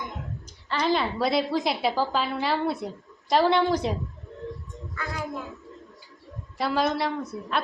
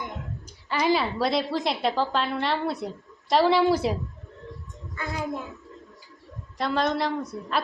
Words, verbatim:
આ ના બધા પૂછે કે પપ્પાનું નામ શું છે? તારું નામ શું છે? તમારું નામ શું છે?